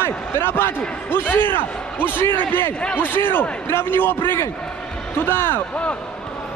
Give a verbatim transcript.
Дорабатывай! У Шира! У Шира бей! У Ширу! Прям в него прыгай! Туда!